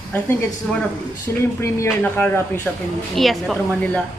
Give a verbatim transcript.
I think it's one of, sila yung premier na car wrapping shop in, in yes, Metro po. Manila.